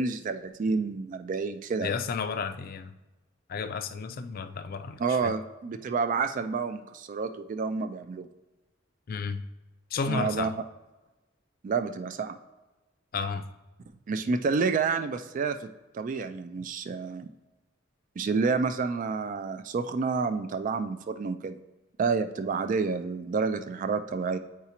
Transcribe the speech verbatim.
ثلاثين أربعين كده. هي اصلا عباره عن ايه يعني؟ حاجه بعسل مثلا ولا عباره عن إيه؟ مش فاهم. اه بتبقى بعسل بقى ومكسرات وكده هم بيعملوها. امم سخنه ولا اه ساقعه؟ بقى لا بتبقى ساقعة، اه. مش متلجة يعني، بس هي في الطبيعي يعني، مش مش اللي هي مثلا سخنة مطلعة من الفرن وكده، لا هي بتبقى عادية درجة الحرارة الطبيعية.